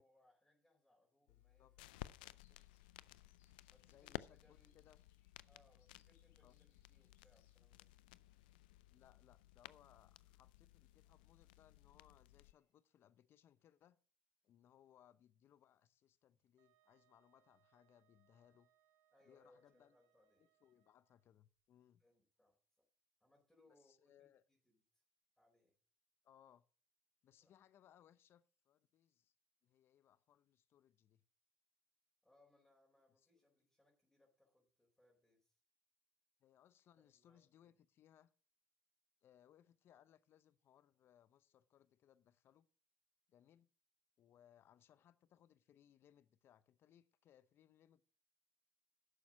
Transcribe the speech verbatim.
حاجات جاهزة على طول ما هي زي الشات بوت كده. اه بس كيف انت دي وبتاع الكلام ده؟ لا لا ده هو حطيت الجيت هاب موديل ده ان هو زي شات بوت في الابلكيشن كده، ان هو بيديله بقى اسيستنت ليه عايز معلومات عن حاجه بيديها له، ايوه بيقرا حاجات بقى ويبعتها كده. امم فهمت صح. عملت له اوثنتيكيتد عليه. اه بس في حاجه بقى وحشه في فاير بيز، اللي هي ايه بقى حوار الاستورج دي. اه ما انا ما فيش ابلكيشنات كبيره بتاخد فاير بيز. هي اصلا الاستورج دي وقفت فيها آه وقفت فيها قال لك لازم حوار آه ماستر كارد كده تدخله. جميل. وعلشان حتى تاخد الفري ليميت بتاعك، انت ليك فري ليميت